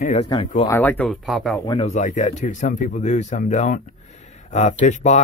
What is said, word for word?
Hey, that's kind of cool. I like those pop-out windows like that too. Some people do, some don't. Uh, fish box.